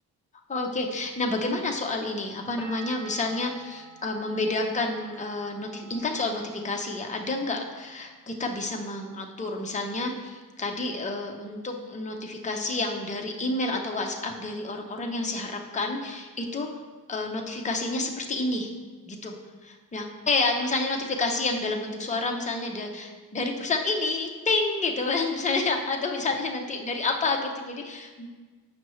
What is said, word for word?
Oke. Nah, bagaimana soal ini, apa namanya, misalnya, eee, membedakan, eee, notif ini kan soal notifikasi ya, ada nggak kita bisa mengatur misalnya tadi, eee, untuk notifikasi yang dari email atau WhatsApp dari orang-orang yang saya harapkan itu, eee, notifikasinya seperti ini, gitu. Nah eh, atau misalnya notifikasi yang dalam bentuk suara misalnya da dari perusahaan ini, ting gitu kan misalnya, atau misalnya nanti dari apa gitu. Jadi